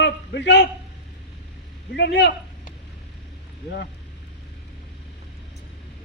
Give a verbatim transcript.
Build up! Build up niya! Yeah.